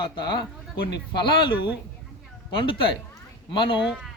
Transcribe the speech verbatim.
కొన్ని ఫలాలు పండుతాయి. మనం